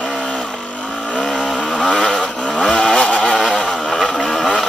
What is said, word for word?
(no speech)